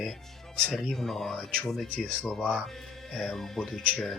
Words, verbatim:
все рівно чули ці слова, будучи